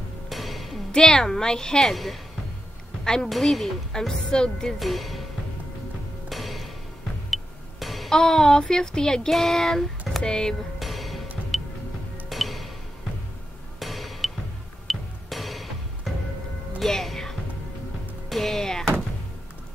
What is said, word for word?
Damn, my head. I'm bleeding. I'm so dizzy. Oh, fifty again. Save. Yeah. Yeah.